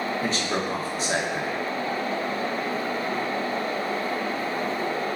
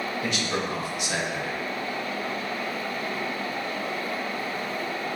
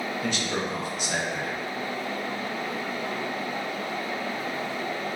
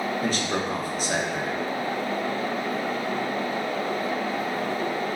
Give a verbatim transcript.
Then she broke off and said,